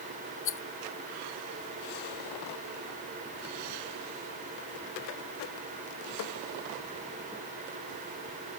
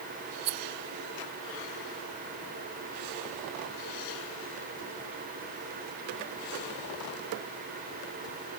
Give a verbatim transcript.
(no speech)